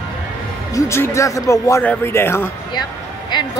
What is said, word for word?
You drink nothing but water every day, huh? Yep. And